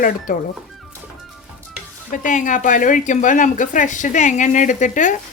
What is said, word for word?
എടുത്തോളൂ. അപ്പോൾ തേങ്ങാപ്പാൽ ഒഴിക്കുമ്പോൾ നമുക്ക് ഫ്രഷ് തേങ്ങ തന്നെ എടുത്തിട്ട്